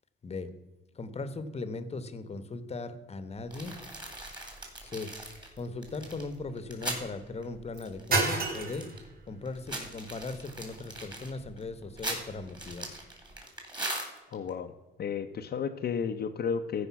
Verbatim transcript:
B. Comprar suplementos sin consultar a nadie. C. Consultar con un profesional para crear un plan adecuado. O D. Comprarse, compararse con otras personas en redes sociales para motivarse. Oh, wow. Eh, tú sabes que yo creo que